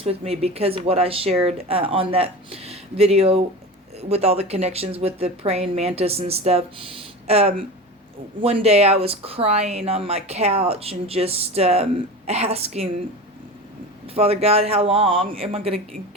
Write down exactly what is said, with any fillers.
with me because of what I shared uh, on that video with all the connections with the praying mantis and stuff. Um, one day I was crying on my couch and just um, asking Father God, how long am I going to